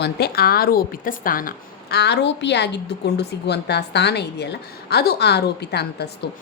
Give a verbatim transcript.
ಅಂತೆ ಆರೋಪಿತ ಸ್ಥಾನ. ಆರೋಪಿಯಾಗಿದ್ದುಕೊಂಡು ಸಿಗುವಂತಹ ಸ್ಥಾನ ಇದೆಯಲ್ಲ, ಅದು ಆರೋಪಿತ ಅಂತಸ್ತು.